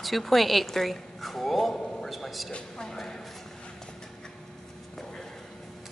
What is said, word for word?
two point eight three. Cool. Where's my stick?